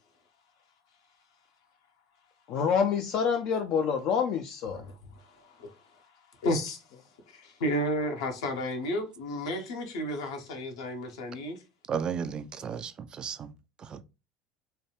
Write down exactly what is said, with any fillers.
رامیسا رو هم بیار بالا. رامیسا حسن رحیمی و مهدی میتونی بذار حسن یه زنگ بزنی؟ الان یه لینک لازم میفرستم بخواد